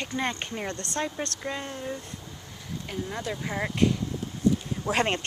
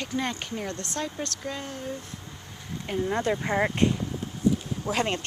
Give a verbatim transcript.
Picnic near the cypress grove in another park. We're having a